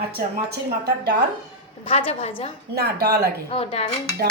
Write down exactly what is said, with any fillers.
আচ্ছা মাছের মাথার ডাল ভাজা ভাজা না ডাল আগে ও ডাল